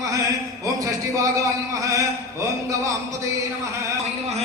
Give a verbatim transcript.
ओम षष्ठी भागाय नमः ओम गवांपते नमः।